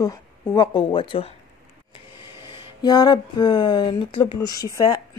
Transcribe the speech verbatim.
وقوته. يا رب نطلب له الشفاء